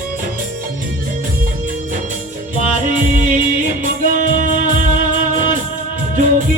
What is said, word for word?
મારી મગન જોગી